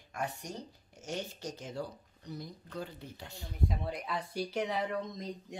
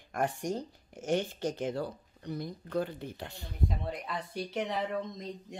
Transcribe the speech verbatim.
Así es que quedó mis gorditas. Bueno, mis amores, así quedaron mis